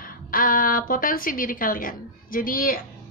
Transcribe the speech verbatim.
uh, potensi diri kalian. Jadi